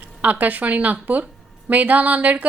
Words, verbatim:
Akashvani Nagpur. Medha Nandedkar